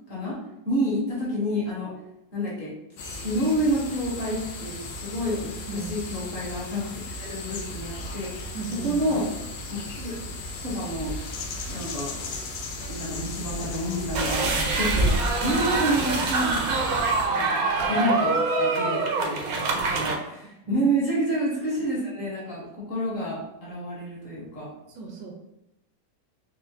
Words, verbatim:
かなに行った時に、あのなんだっけ、日の上の教会っていうすごい美しい教会がサンクトペテルブルクにあって、そこのそばのなんか道端でお兄さんが出て、めちゃくちゃ美しいですよね。なんか心が洗われるというか。そうそう。